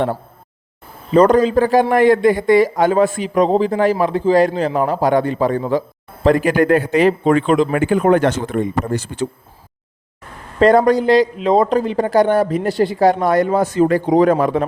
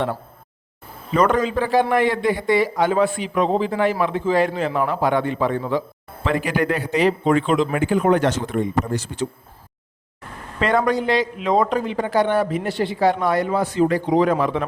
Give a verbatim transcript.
Lottery വിൽപ്പനക്കാരനായ ഇദ്ദേഹത്തെ അയൽവാസി പ്രകോപിതനായി മർദ്ദിക്കുകയായിരുന്നു എന്നാണ് പരാതിയിൽ പറയുന്നത്. പരിക്കേറ്റ ഇദ്ദേഹത്തെ കോഴിക്കോട് മെഡിക്കൽ കോളേജ് ആശുപത്രിയിൽ പ്രവേശിപ്പിച്ചു. പേരാമ്പ്രയിലെ ലോട്ടറി വിൽപ്പനക്കാരനായ ഭിന്നശേഷിക്കാരനായ അയൽവാസിയുടെ ക്രൂരമർദ്ദനം